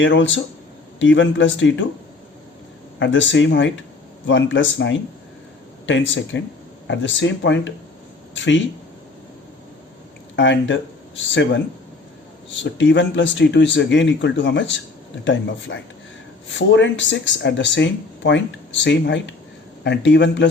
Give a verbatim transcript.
Here also T one plus T two at the same height one plus nine, ten second. At the same point three and seven. So T one plus T two is again equal to how much? The time of flight. four and six at the same point, same height, and T one plus